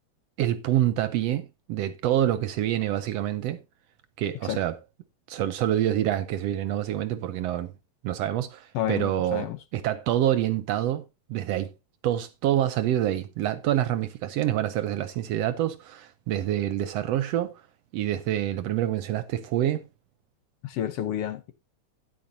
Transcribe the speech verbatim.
el puntapié de todo lo que se viene, básicamente. Que, o Exacto. sea, sol- solo Dios dirá que se viene, ¿no? Básicamente, porque no, no sabemos. Sabemos, no Pero sabemos. está todo orientado desde ahí. Todo, todo va a salir de ahí. La- todas las ramificaciones van a ser desde la ciencia de datos, desde el desarrollo y desde lo primero que mencionaste fue Ciberseguridad.